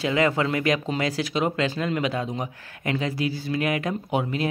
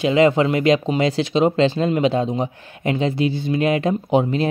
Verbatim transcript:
चल रहा है ऑफर में भी आपको मैसेज करो पर्सनल में बता दूंगा। And guys this is mini item और मिनी